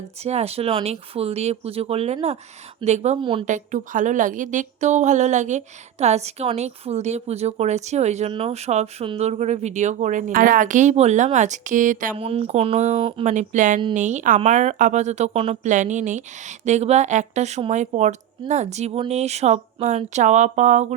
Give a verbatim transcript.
লাগছে। আসলে অনেক ফুল দিয়ে পুজো করলে না দেখবা মনটা একটু ভালো লাগে, দেখতেও ভালো লাগে। তো আজকে অনেক ফুল দিয়ে পুজো করেছি, ওই জন্য সব সুন্দর করে ভিডিও করে নিই। আর আগেই বললাম আজকে তেমন কোনো মানে প্ল্যান নেই, আমার আপাতত কোনো প্ল্যানই নেই। দেখবা একটা সময় পর না জীবনে সব চাওয়া পাওয়াগুলো